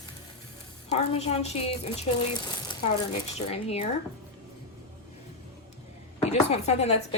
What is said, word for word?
Parmesan cheese and chili powder mixture in here. You just want something that's